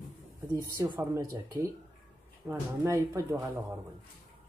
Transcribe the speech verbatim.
غادي يفسيو فرمات هكي. فوالا ما يبا دو على غروي.